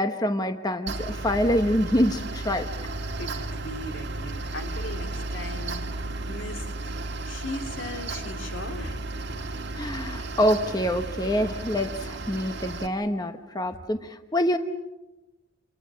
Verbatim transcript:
air from my tongues, file a union strike. Agreed, agreed. Until next time, Miss She Sells She Shop. Okay, okay, let's meet again, not a problem. Well, you